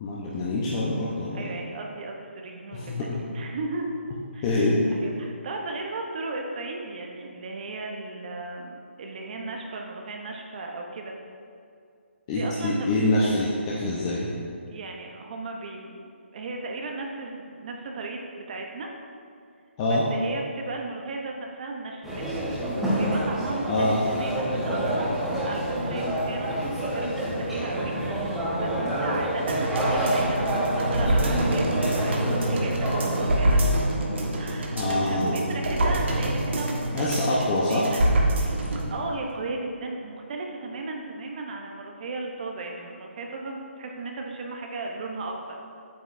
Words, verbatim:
ما اللبنانيين شباب برضه يعني. ايوه يعني قصدي قصدي السوريين واللبنانيين. ايه. ايوه. طبعا ده غير بقى الطرق الصعيدي يعني اللي هي ال- اللي هي الناشفة، الملوخية الناشفة او كده. دي اصلا انت ايه ايه النشوة دي بتتاكل ازاي؟ يعني هما بي هي تقريبا نفس نفس طريقة بتاعتنا، بس اه. هي بتبقى الملوخية ذات نفسها منشفاها، وبيبقى طعمها مختلف اه. تماما اصلا عن الملوخية. الملوخية الناشفة دي انت بتبقى سلقاها قوي، بس انت عادة بتعملها دايما مثلا لو الملوخية دي سبايسي جدا او كده، اه. شميت ريحتها هتلاقي ريحتها بس مختلفة اقوى صح؟ تماما. اه هي قوية جدا، مختلفة تماما تماما عن الملوخية الطازة. يعني الملوخية الطازة انت تحس ان انت بتشم حاجة لونها اخضر،